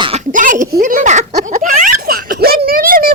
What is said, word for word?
என்னடா